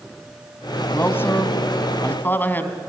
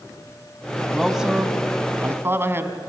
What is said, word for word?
Well, sir, I thought I had